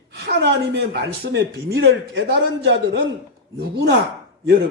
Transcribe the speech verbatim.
하나님의 말씀의 비밀을 깨달은 자들은 누구나 여러분